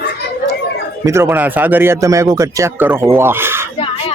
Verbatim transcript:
મિત્રો પણ આ સાગરિયા તમે એક વખત ચેક કરો. વાહ